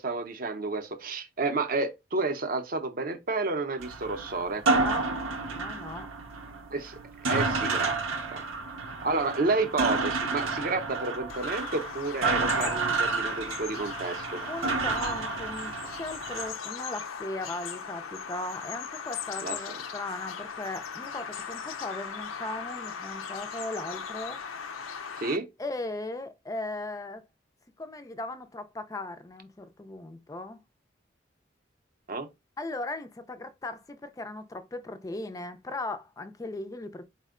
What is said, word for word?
stavo dicendo questo. Eh, ma eh, tu hai alzato bene il pelo e non hai visto rossore? No, no, no. Eh, eh, si gratta. Allora, l'ipotesi, ma si gratta frequentemente oppure lo fa in un determinato tipo di contesto? Ogni tanto, sempre, ma la sera gli capita, e anche questa è una cosa strana, perché mi ricordo che tempo fa avevo un cane, mi sono mangiato l'altro, sì? E eh, siccome gli davano troppa carne a un certo punto, no? Allora ha iniziato a grattarsi perché erano troppe proteine, però anche lì io gli,